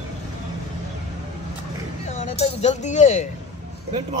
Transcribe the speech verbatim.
आने तक जल्दी है।